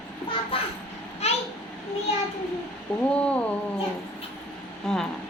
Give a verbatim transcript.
ओ हां